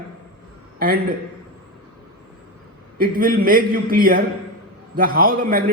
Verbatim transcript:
and it will make you clear the how the magnetic